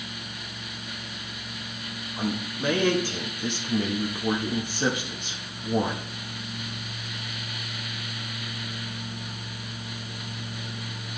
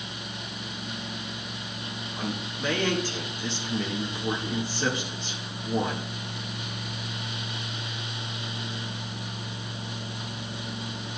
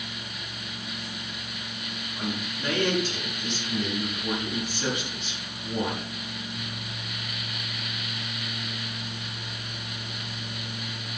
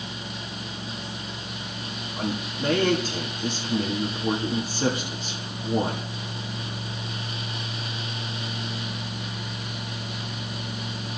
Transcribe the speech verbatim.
On May eighteenth, this committee reported in substance, one,